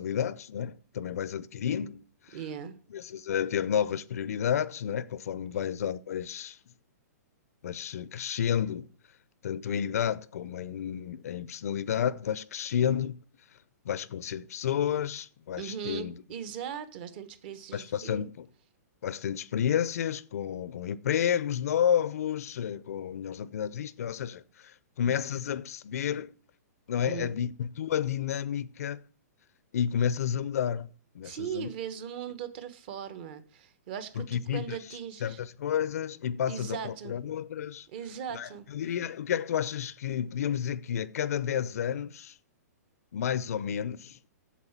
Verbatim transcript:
responsabilidades, não é? Também vais adquirindo, yeah. Começas a ter novas prioridades, não é? Conforme vais, vais, vais crescendo, tanto em idade como em, em personalidade, vais crescendo, vais conhecer pessoas, vais uhum. tendo... Exato, vais tendo experiências. Vais passando... Vais tendo experiências com, com empregos novos, com melhores oportunidades disto, ou seja, começas a perceber, não é, a, a tua dinâmica e começas a mudar. Sim, a... vês o mundo de outra forma. Eu acho que porque tu, quando atinges certas coisas e passas Exato. a procurar outras. Exato. Bem, eu diria, o que é que tu achas que podíamos dizer que a cada dez anos, mais ou menos,